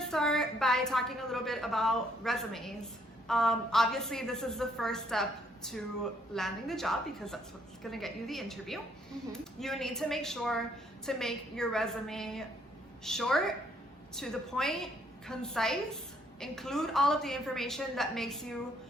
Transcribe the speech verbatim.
Start by talking a little bit about resumes. Um, obviously, this is the first step to landing the job because that's what's going to get you the interview. Mm-hmm. You need to make sure to make your resume short, to the point, concise, include all of the information that makes you